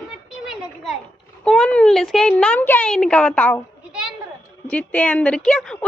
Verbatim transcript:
मिट्टी में लिस गए। कौन लिस गए? नाम क्या है इनका बताओ? जितेंद्र। जितेंद्र क्या?